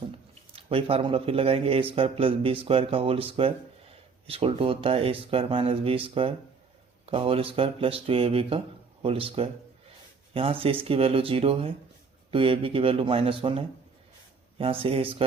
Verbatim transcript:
वही फार्मूला फिर लगाएंगे, ए स्क्वायर प्लस बी स्क्वायर का होल स्क्वायर इक्वल टू होता है ए स्क्वायर माइनस बी स्क्वायर का whole square plus two A B का होल स्क्वायर। यहाँ से इसकी वैल्यू जीरो है, टू ए बी की वैल्यू माइनस वन है, यहाँ से ए स्क्वायर